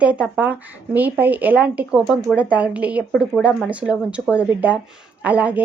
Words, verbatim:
అంతే తప్ప మీపై ఎలాంటి కోపం కూడా తగలి ఎప్పుడు కూడా మనసులో ఉంచుకోదు బిడ్డ. అలాగే